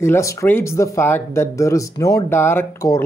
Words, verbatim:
illustrates the fact that there is no direct correlation